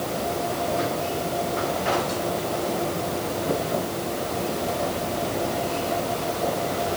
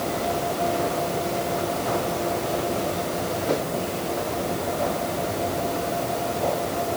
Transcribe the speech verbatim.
(no speech)